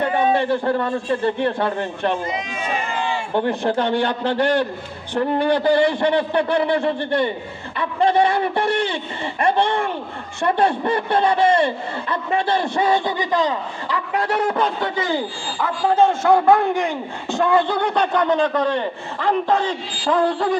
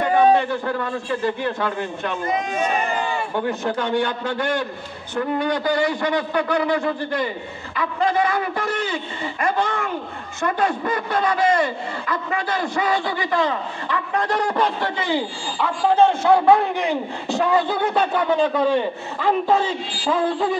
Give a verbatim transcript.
আমরা দেশের মানুষকে দেখিয়ে ছাড়বেন ইনশাআল্লাহ। ভবিষ্যতে আমি আপনাদের সুন্নিয়তের এই সমস্ত কর্মসূচিতে আপনাদের আন্তরিক এবং স্বতঃস্ফূর্তভাবে আপনাদের সহযোগিতা, আপনাদের উপস্থিতি, আপনাদের সর্বাঙ্গীন সহযোগিতা কামনা করে আন্তরিক সহযোগিতা